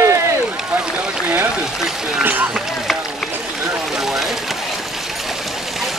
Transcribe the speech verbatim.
Psychedelic band is fixing their, they're on their way.